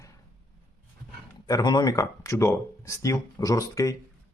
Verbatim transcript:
Ергономіка чудова. Стіл жорсткий.